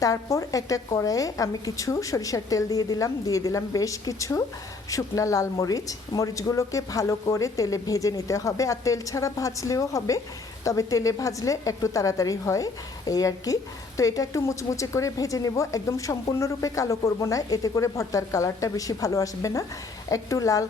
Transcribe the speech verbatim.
তারপর একটা কড়াইয়ে আমি কিছু সরিষার তেল দিয়ে দিলাম দিয়ে দিলাম বেশ কিছু শুকনা লাল মরিচ মরিচগুলোকে ভালো করে তেলে ভেজে নিতে হবে আর তেল ছাড়া ভাজলেও হবে তবে তেলে ভাজলে একটু তাড়াতাড়ি হয় এই আর কি তো এটা একটু মুচমুচে করে ভেজে নেব একদম সম্পূর্ণরূপে কালো করব না এতে করে ভর্তার কালারটা বেশি ভালো আসবে না একটু লাল